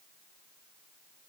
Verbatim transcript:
(no speech)